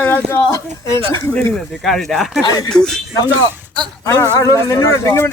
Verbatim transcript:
Ini nanti kali dah. Nampak. Aduh, aduh, ini